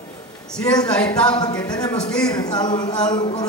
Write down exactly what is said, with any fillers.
Si es la etapa que tenemos que ir al, al